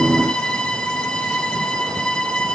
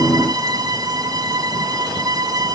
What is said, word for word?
(no speech)